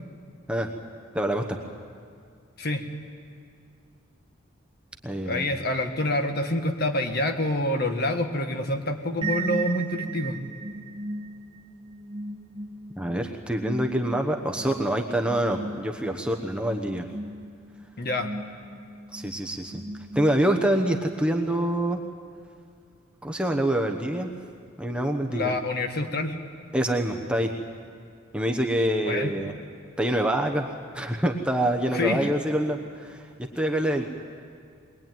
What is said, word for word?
Ah, Estaba la costa. Sí. Ahí Eh, es- a la altura de la ruta cinco está Paillaco, Los Lagos, pero que no son tampoco pueblos muy turísticos. a ver, que estoy viendo aquí el mapa. Osorno, ahí está, no, no, no. Yo fui a Osorno, no a Valdivia. Ya. Sí, sí, sí, sí. Tengo un amigo que está en Valdivia, está estudiando. ¿Cómo se llama la U de Valdivia? Hay una U en Valdivia. La Universidad Austral. Esa misma, está ahí. Y me dice Bueno. que está lleno de vacas, está lleno de caballos Sí. así los lados. Y estoy acá en la de él.